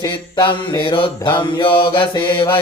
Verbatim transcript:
चित्तं निरुद्धं योगसेवया